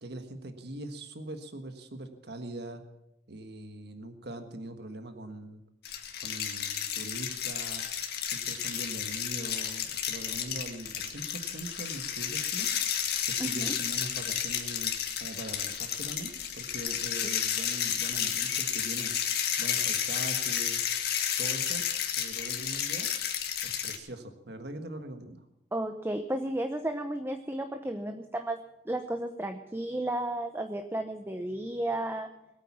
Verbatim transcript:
ya que la gente aquí es súper, súper, súper cálida, eh, nunca han tenido problema con, con el turista, siempre son bienvenidos, pero recomiendo al cien por ciento del sur de Chile, que si Ujú. quieren tomar unas vacaciones como para relajarse también, porque eh, buen, buen ambiente que tiene buenos paisajes, todo eso, eh, todo lo que tiene allá, es precioso, de verdad que te lo recomiendo. Ok, pues sí, eso suena muy mi estilo porque a mí me gustan más las cosas tranquilas, hacer planes de día,